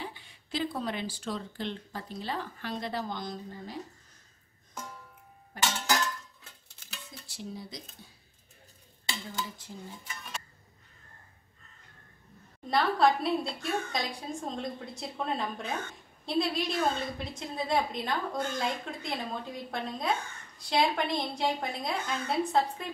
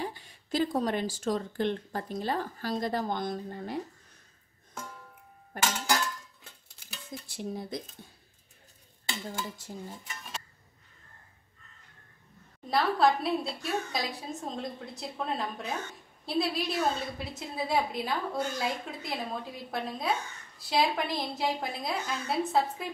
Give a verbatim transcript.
Thirukumaran store இருக்கு பார்த்தீங்களா, அங்கே தான் வாங்கினேன் நான். பாருங்கள், சின்னது, அதை விட சின்னது. நான் காட்டின இந்த கியூட் கலெக்ஷன்ஸ் உங்களுக்கு பிடிச்சிருக்கும்னு நம்புகிறேன். இந்த வீடியோ உங்களுக்கு பிடிச்சிருந்தது அப்படின்னா ஒரு லைக் கொடுத்து என்னை மோட்டிவேட் பண்ணுங்கள், ஷேர் பண்ணி என்ஜாய் பண்ணுங்கள், அண்ட் தென் சப்ஸ்கிரைப்